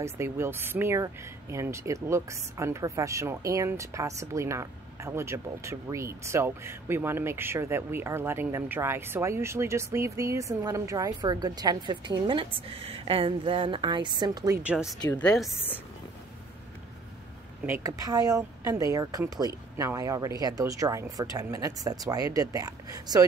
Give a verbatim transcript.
They will smear, and it looks unprofessional and possibly not eligible to read. So we want to make sure that we are letting them dry. So I usually just leave these and let them dry for a good ten to fifteen minutes, and then I simply just do this, make a pile, and they are complete. Now I already had those drying for ten minutes, that's why I did that. So